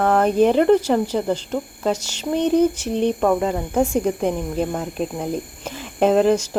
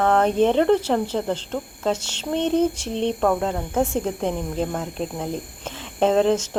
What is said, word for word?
ಎರಡು ಚಮಚದಷ್ಟು Kashmiri chilli powder ಅಂತ ಸಿಗುತ್ತೆ ನಿಮಗೆ ಮಾರ್ಕೆಟ್ನಲ್ಲಿ. ಎವರೆಸ್ಟ್